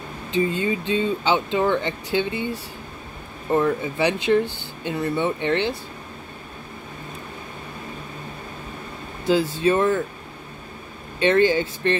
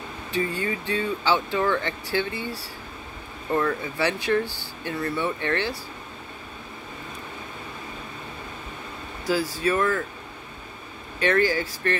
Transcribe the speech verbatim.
Do you do outdoor activities or adventures in remote areas? Does your area experience